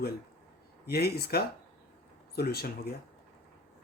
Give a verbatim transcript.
Twelve. यही इसका solution हो गया।